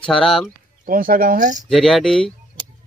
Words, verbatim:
छाराम। कौन सा गांव है? जरियाडी।